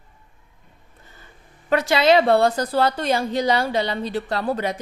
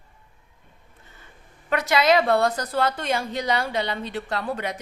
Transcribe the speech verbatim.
Percaya bahwa sesuatu yang hilang dalam hidup kamu berarti